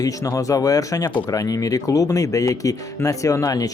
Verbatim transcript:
логічного завершення, по крайній мірі клубний, деякі національні